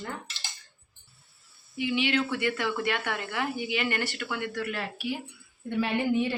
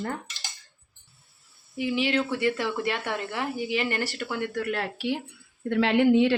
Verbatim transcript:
ಈಗ ನೀರು ಕುದಿಯತಾವ ಕುದಿಯತಾವ್ರೀಗ ಈಗ ಏನು ನೆನೆಸಿಟ್ಕೊಂಡಿದ್ದರ್ಲೆ ಅಕ್ಕಿ ಇದ್ರ ಮ್ಯಾಲಿನ ನೀರು